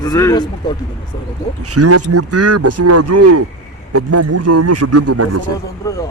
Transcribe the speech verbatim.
ಶ್ರೀನಿವಾಸ ಮೂರ್ತಿ, ಬಸವರಾಜು, ಪದ್ಮ ಮೂರು ಜನ ಷಡ್ಯಂತ್ರ ಮಾಡಿಲ್ಲ ಸರ್.